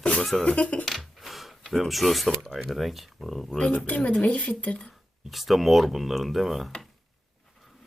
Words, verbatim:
İttirmesene. Değil mi? Şurası da bak aynı renk. Buraya ben ittirmedim. Elif ittirdi. İkisi de mor bunların değil mi?